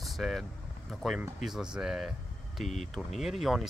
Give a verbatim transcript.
se, na kojim izlaze ti turniri. Oni